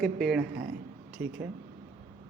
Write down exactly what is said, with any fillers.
के पेड़ हैं, ठीक है।